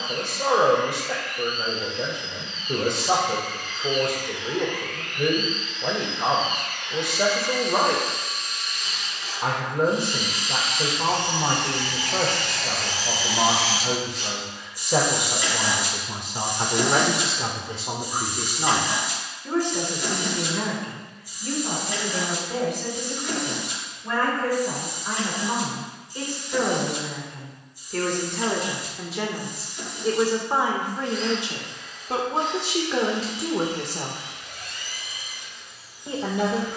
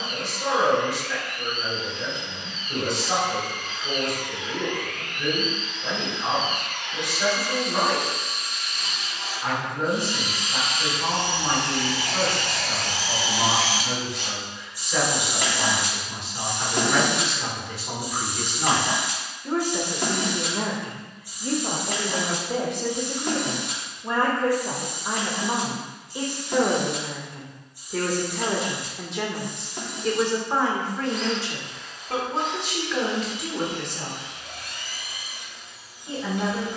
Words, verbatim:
A sorrow and respect for a noble gentleman, who has suffered the cause of the real king, who, when he comes, will set it all right. I have learned since that so far from my being the first discoverer of the Martian overzone, several such wonders with my staff have already discovered this on the previous night. Your stuff is simply American. You thought everything else there so disagreeable. When I criticize, I have mine. It's thoroughly American. He was intelligent and generous. It was a fine, free nature. But what was she going to do with herself? Another